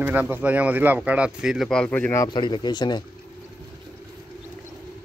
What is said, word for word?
मेरा दसदा जावां जिला बकाड़ा तहसील पालपुर जनाब साड़ी लोकेशन है।